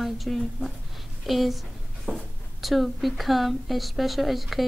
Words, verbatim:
My dream is to become a special education